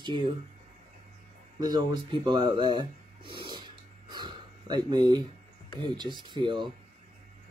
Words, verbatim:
you. There's always people out there like me who just feel